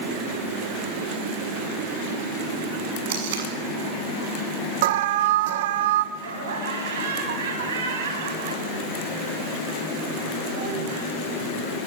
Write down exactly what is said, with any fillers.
(no speech)